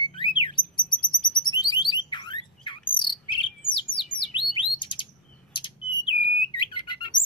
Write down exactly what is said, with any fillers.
(no speech)